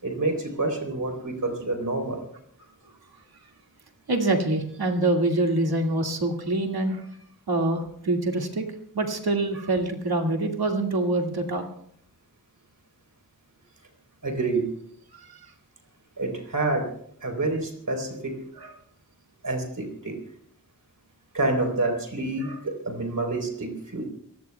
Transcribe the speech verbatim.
It makes you question what we consider normal. Exactly, and the visual design was so clean and uh, futuristic, but still felt grounded. It wasn't over the top. Agreed. It had a very specific aesthetic, kind of that sleek, minimalistic feel.